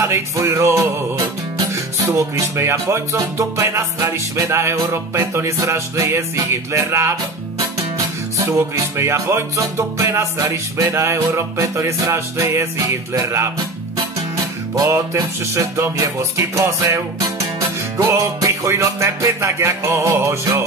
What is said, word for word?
twój ród. Stłukliśmy Japońcom dupę, nasraliśmy na Europę, to nie straszny jest i Hitler rad. Stłukliśmy Japońcom dupę, nasraliśmy na Europę, to nie straszny jest i Hitler rad. Potem przyszedł do mnie włoski poseł, głupi chuj no tępy tak jak osioł.